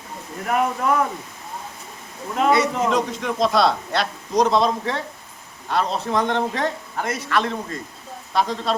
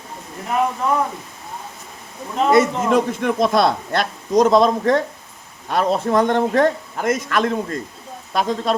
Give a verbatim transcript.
এই দীনকৃষ্ণের কথা এক তোর বাবার মুখে আর অসীম হালদারের মুখে আর এই শালির মুখে, তাতে তো